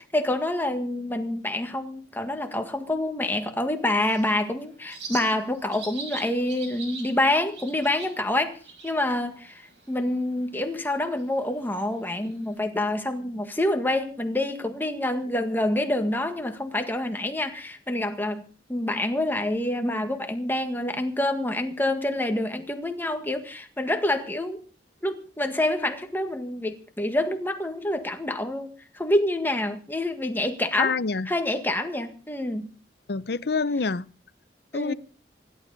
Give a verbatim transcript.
Thì cậu nói là mình bạn không, cậu nói là cậu không có bố mẹ, cậu ở với bà bà cũng, bà của cậu cũng lại đi bán, cũng đi bán giống cậu ấy. Nhưng mà mình kiểu sau đó mình mua ủng hộ bạn một vài tờ, xong một xíu mình quay mình đi, cũng đi gần gần gần cái đường đó, nhưng mà không phải chỗ hồi nãy nha. Mình gặp là bạn với lại bà của bạn đang gọi là ăn cơm, ngồi ăn cơm trên lề đường ăn chung với nhau, kiểu mình rất là kiểu, lúc mình xem cái khoảnh khắc đó mình bị bị rớt nước mắt luôn, rất là cảm động luôn, không biết như nào, như bị nhạy cảm, À nhỉ, hơi nhạy cảm nha. Ừ. ừ, thấy thương nhỉ. Tôi ừ